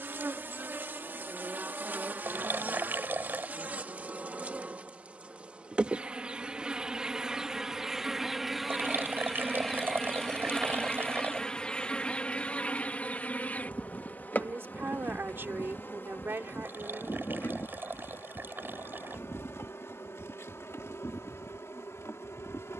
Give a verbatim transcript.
Archery with a red heart in the middle.